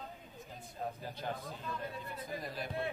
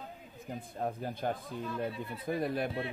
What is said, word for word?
ha sganciarsi il difensore del Borgo